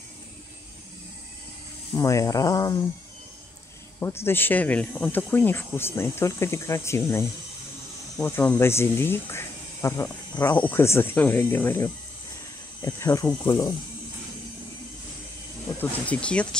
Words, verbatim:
майоран. Вот это щавель. Он такой невкусный, только декоративный. Вот вам базилик. Раука, за кого я говорю. Это рукола. Вот тут этикетки.